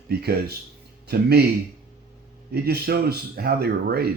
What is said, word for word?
because to me, it just shows how they were raised.